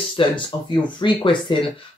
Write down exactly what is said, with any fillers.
of you requesting